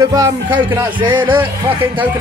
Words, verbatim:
Bum coconuts here, look, fucking coconuts.